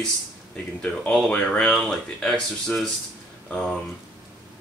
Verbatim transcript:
You can do it all the way around like The Exorcist. Um,